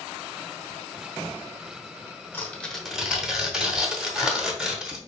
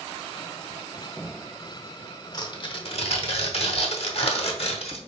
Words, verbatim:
(no speech)